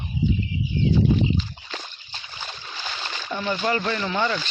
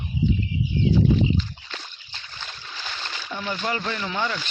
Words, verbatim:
અમાર પાલભાઈ નો માર્ગ